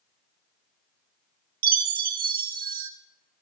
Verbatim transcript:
(no speech)